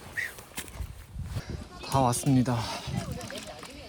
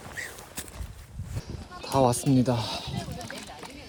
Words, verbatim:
다 왔습니다.